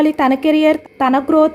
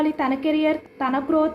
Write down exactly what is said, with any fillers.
తన కెరియర్, తన గ్రోత్